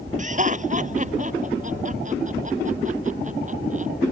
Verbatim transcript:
(no speech)